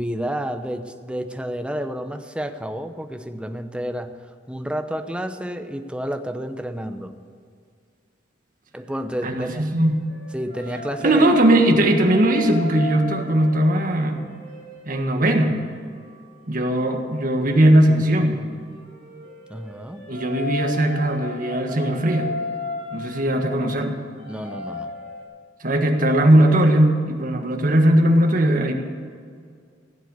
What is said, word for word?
vida de, de echadera de bromas se acabó porque simplemente era un rato a clase y toda la tarde entrenando. Eh, pues, entonces, Bueno, sí, ten- sí. sí, tenía clase Bueno, no, de... también, y, ta- y también lo hice porque yo estaba- cuando estaba en noveno, yo, yo vivía en la Ascensión Ajá. y yo vivía cerca donde vivía el señor Frías. No sé si ya te conocerlo. No, no, no, no. Sabes que está el ambulatorio y por el ambulatorio, al frente del ambulatorio, hay